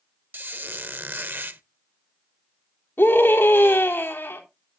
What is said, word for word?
(no speech)